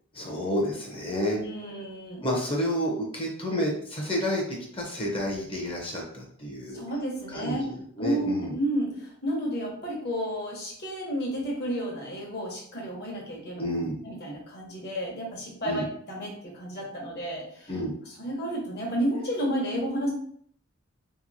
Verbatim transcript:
そうですうね。ま、ん。それを受け止めさせられてきた世代でいらっしゃったっていうそうですね。感じね。ううん、ん。うん。なのでやっぱりこう、試験に出てくるような英語をしっかり覚えなきゃいけまうん。みたいな感じで、で、やっぱ失敗はうん。ダメっていう感じだったので、うん。それがあるとね、やっぱ日本人の前で英語を話す